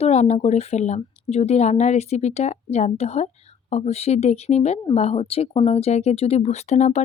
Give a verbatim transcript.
তো রান্না করে ফেললাম। যদি রান্নার রেসিপিটা জানতে হয় অবশ্যই দেখে নেবেন, বা হচ্ছে কোনো জায়গায় যদি বুঝতে না পারেন